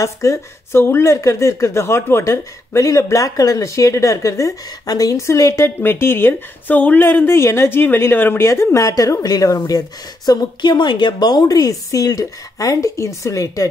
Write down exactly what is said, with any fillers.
Flask. So உள்ளே இருக்கிறது இருக்கிறது ஹாட் வாட்டர், வெளியில் பிளாக் கலரில் ஷேடடாக இருக்கிறது அந்த இன்சுலேட்டட் மெட்டீரியல். ஸோ உள்ளேருந்து எனர்ஜியும் வெளியில் வர முடியாது, மேட்டரும் வெளியில் வர முடியாது. ஸோ முக்கியமாக இங்கே boundary is sealed and insulated.